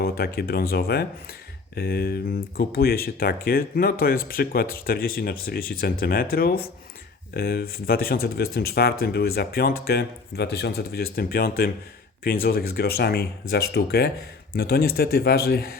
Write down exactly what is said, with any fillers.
takie brązowe. Kupuje się takie, no to jest przykład czterdzieści na czterdzieści centymetrów. W dwa tysiące dwudziestym czwartym były za piątkę, w dwa tysiące dwudziestym piątym pięć złotych z groszami za sztukę. No to niestety waży